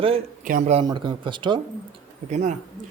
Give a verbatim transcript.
Camera on ಮಾಡ್ಕೊಬೇಕು first, ಓಕೆನಾ.